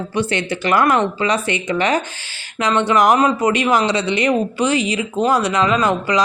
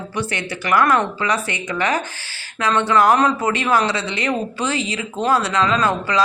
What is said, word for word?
உப்பு சேர்த்துக்கலாம். நான் உப்புலாம் சேர்க்கலை. நமக்கு நார்மல் பொடி வாங்குறதுலேயே உப்பு இருக்கும், அதனால நான் உப்புலாம்